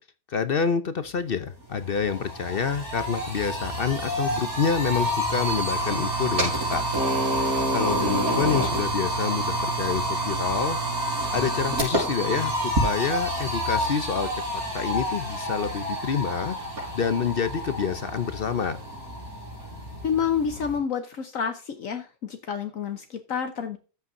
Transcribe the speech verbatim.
Kadang tetap saja ada yang percaya karena kebiasaan atau grupnya memang suka menyebarkan info dengan cepat. Kalau di lingkungan yang sudah biasa mudah percaya info viral, ada cara khusus tidak ya supaya edukasi soal cek fakta ini tuh bisa lebih diterima dan menjadi kebiasaan bersama? Memang bisa membuat frustrasi ya jika lingkungan sekitar ter